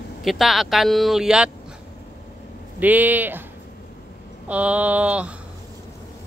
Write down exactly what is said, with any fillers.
Kita akan lihat di uh,